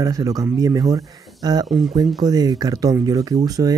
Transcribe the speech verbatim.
Ahora se lo cambié mejor a un cuenco de cartón. Yo lo que uso es